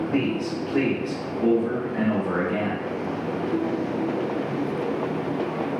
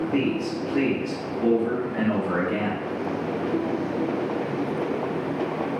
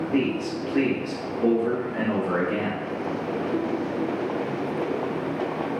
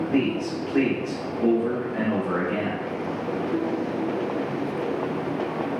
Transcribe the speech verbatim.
Please, please, over and over again.